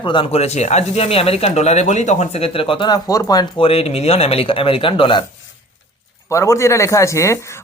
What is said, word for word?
প্রদান করেছে। আর যদি আমি আমেরিকান ডলারে বলি তখন সেক্ষেত্রে কত না four point four eight million American dollar. পরবর্তী এটা লেখা আছে